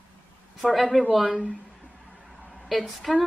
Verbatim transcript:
for everyone, it's kind of